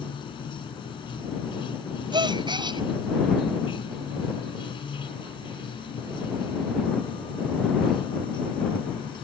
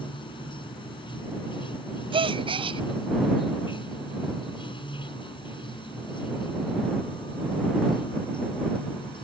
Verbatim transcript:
(no speech)